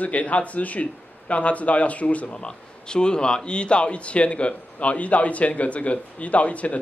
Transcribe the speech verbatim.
是给他资讯，让他知道要输什么嘛？输什么？一到一千那个啊，一到一千个这个一到一千的。